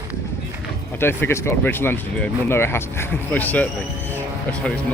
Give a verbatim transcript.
I don't think it's got original engine in it, well no it hasn't, most certainly. Let's hope it's not.